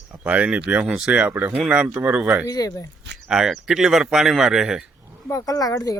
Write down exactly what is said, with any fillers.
આ ભાઈની ભેહું છે આપણે. શું નામ તમારું ભાઈ? વિજયભાઈ. આ કેટલી વાર પાણીમાં રહે? કલાક અડધી